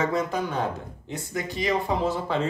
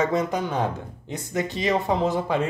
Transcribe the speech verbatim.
Não aguenta nada. Esse daqui é o famoso aparelho